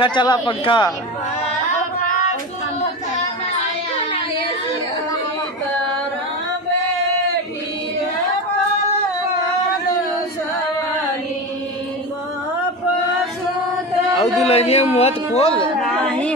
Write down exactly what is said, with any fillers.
चला पंखा दुल्हनिया मत खोल।